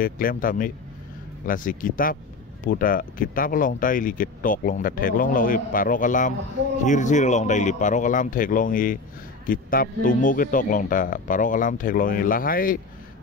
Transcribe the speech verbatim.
klaim tami lasi kitab puta kitab long tai li ke tok long dat thek long lo i paro kalam hir hir long tai li paro kalam thek long i kitab tumu ke tok long ta paro kalam thek long i lahai